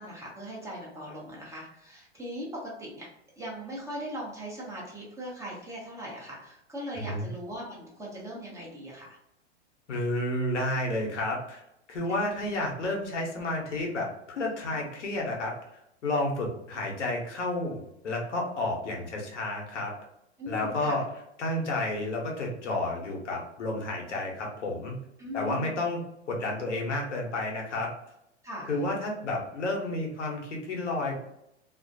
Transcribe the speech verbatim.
นะคะเพื่อให้ใจมันเบาลงอะนะคะทีนี้ปกติเนี่ยยังไม่ค่อยได้ลองใช้สมาธิเพื่อคลายเครียดเท่าไรอะค่ะก็เลยอยากจะอือฮึรู้ว่ามันควรจะเริ่มยังไงดีอะค่ะอืมได้เลยครับคือว่าถ้าอยากเริ่มใช้สมาธิแบบเพื่อคลายเครียดอะครับลองฝึกหายใจเข้าแล้วก็ออกอย่างช้าๆครับอืมแล้วก็ค่ะตั้งใจแล้วก็จดจ่ออยู่กับลมหายใจครับผมอืแต่ว่ามไม่ต้องกดดันตัวเองมากเกินไปนะครับค่ะคือว่าถ้าแบบเริ่มมีความคิดที่ลอย